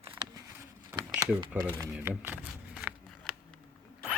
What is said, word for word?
Başka bir para deneyelim.